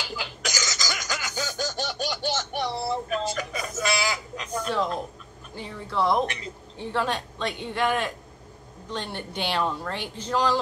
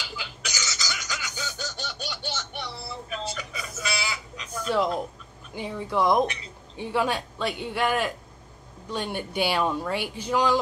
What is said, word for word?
So, there we go. You're gonna, like, you gotta blend it down, right? Because you don't want to